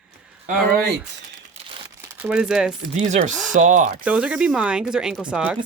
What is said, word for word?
All oh. right. So what is this? These are socks. Those are going to be mine because they're ankle socks.